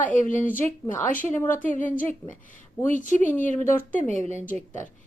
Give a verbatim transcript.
evlenecek mi? Ayşe ile Murat evlenecek mi? Bu iki bin yirmi dörtte mi evlenecekler?